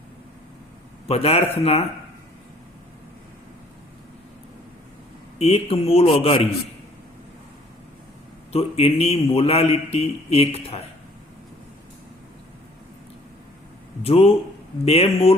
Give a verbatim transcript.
પદાર્થના એક મોલ ઓગાળીએ તો એની મોલાલિટી એક થાય. જો બે મોલ